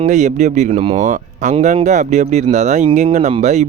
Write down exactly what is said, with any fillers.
அங்கே எப்படி எப்படி இருக்கணுமோ அங்கங்கே அப்படி எப்படி இருந்தால் தான் இங்கங்கே நம்ம